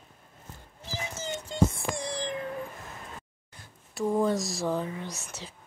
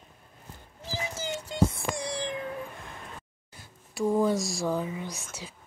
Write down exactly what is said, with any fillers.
Duas horas depois.